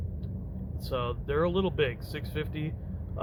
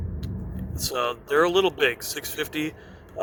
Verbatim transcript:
So they're a little big, six fifty.